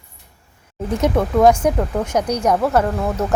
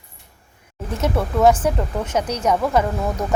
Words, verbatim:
এদিকে টোটো আসছে, টোটোর সাথেই যাব, কারণ ও দোকান